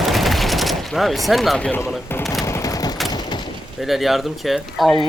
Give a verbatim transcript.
Ne abi sen ne yapıyorsun amına koyayım? Beyler yardım ki. Allah.